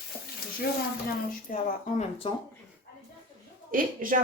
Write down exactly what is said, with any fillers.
Je rince bien mon super là en même temps. Et j'arrête.